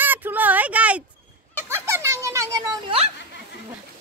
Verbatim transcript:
ठुलो है गाइस कस्तो नाङ्गे नाङ्गे नहुने हो